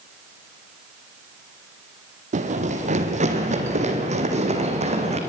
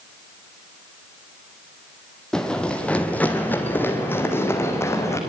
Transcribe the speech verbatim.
(no speech)